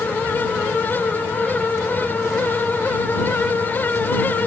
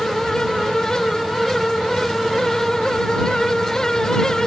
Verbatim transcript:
(no speech)